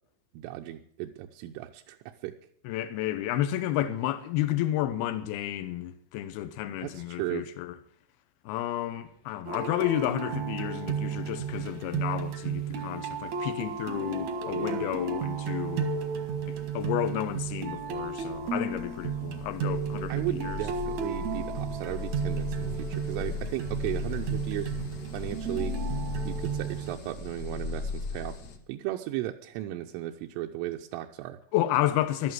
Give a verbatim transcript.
Dodging it helps you dodge traffic. Maybe. I'm just thinking of like mon you could do more mundane things with ten minutes That's into true. the future. Um, I don't know. I'd probably do the one hundred fifty years in the future just because of the novelty, the concept, like peeking through a window into like, a world no one's seen before. So I think that'd be pretty cool. I'd go one hundred fifty I would years. definitely be the opposite. I would be ten minutes in the future because I, I think, okay, one hundred fifty years financially, you could set yourself up knowing what investments pay off. But you could also do that ten minutes in the future with the way the stocks are. Well, I was about to say